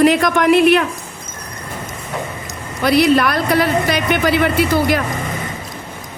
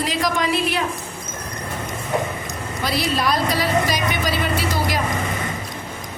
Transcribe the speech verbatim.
सोने का पानी लिया और ये लाल कलर टाइप में परिवर्तित हो गया।